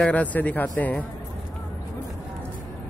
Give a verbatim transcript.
प्रयागराज से दिखाते हैं।